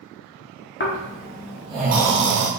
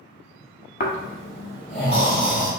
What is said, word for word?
(no speech)